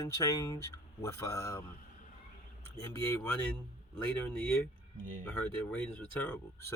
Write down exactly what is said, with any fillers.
change with um, the N B A running later in the year. Yeah. I heard their ratings were terrible. So